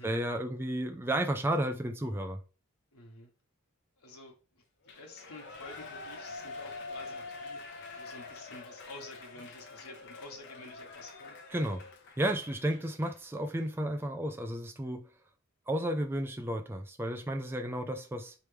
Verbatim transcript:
Wäre ja irgendwie wäre einfach schade halt für den Zuhörer. Mhm. Also, die besten Folgen für dich sind auch quasi die, wo so 'n bisschen was Außergewöhnliches passiert, wo 'n außergewöhnlicher Gast kommt. Genau. Ja, ich ich denke, das macht's auf jeden Fall einfach aus. Also, dass du außergewöhnliche Leute hast, weil ich meine, das ist ja genau das, was